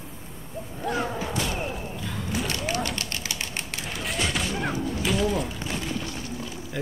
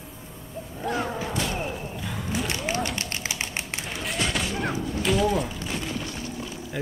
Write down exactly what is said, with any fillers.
Toma.